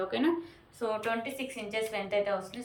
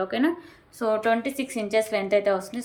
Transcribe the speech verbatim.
ఓకేనా. So twenty six inches length అయితే వస్తుంది.